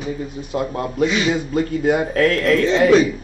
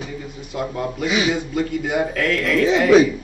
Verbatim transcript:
Niggas just talk about blicky this, blicky that, a, a, yeah, a.